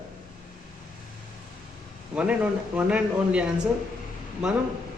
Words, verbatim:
one and one and only answer మనం